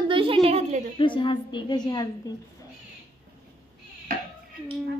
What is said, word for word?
दोन शेंडे घातले तर कशी हसती कशी हसती